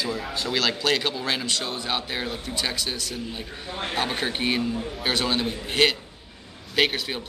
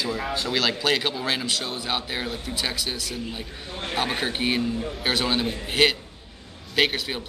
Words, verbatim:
tour. So we like play a couple random shows out there, like through Texas and like Albuquerque and Arizona, and then we hit Bakersfield.